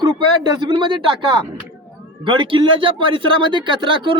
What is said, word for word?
कृपया डस्टबिन मध्ये टाका. गड किल्ल्याच्या परिसरामध्ये कचरा करू